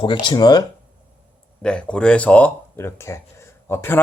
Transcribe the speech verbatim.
고객층을 네, 고려해서 이렇게 어, 편하게